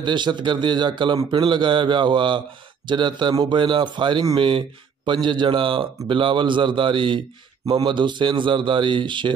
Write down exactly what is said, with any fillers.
दहशतगर्दी जा कलम पिण लगाया विया हुआ जॾहिं त मुबैना फायरिंग में पंज ॼणा बिलावल ज़रदारी, मोहम्मद हुसैन ज़रदारी, शेर